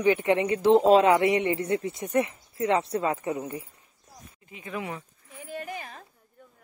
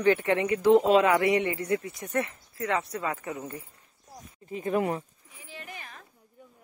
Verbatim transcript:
Wait करेंगे, दो और आ रही हैं लेडीजें पीछे से, फिर आपसे बात करूंगी। ठीक है